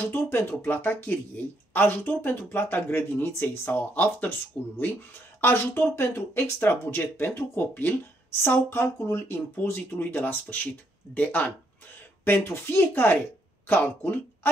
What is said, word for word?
ajutor pentru plata chiriei, ajutor pentru plata grădiniței sau after school-ului, ajutor pentru extra buget pentru copil sau calculul impozitului de la sfârșit de an. Pentru fiecare calcul